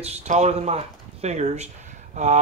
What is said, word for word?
It's taller than my fingers. Uh,